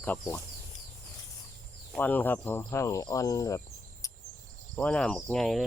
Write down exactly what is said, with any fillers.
ครับผมอ่อนครับผมห้างนี่อ่อนแบบว่าน้ำหมกใหญ่เลย